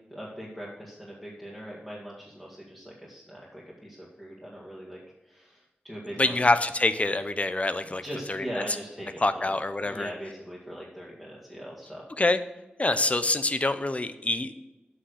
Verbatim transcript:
a big breakfast and a big dinner. I My lunch is mostly just like a snack, like a piece of fruit. I don't really, like, do a big But you lunch. have to take it every day, right? Like like for Just thirty Yeah, I minutes just and take it clock for, like, out or whatever? yeah, basically for, like, thirty minutes, yeah, I'll stop. Okay. Yeah, so since you don't really eat